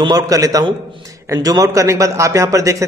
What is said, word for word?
zoom out कर लेता हूं एंड जूम आउट करने के बाद आप यहां पर देख सकते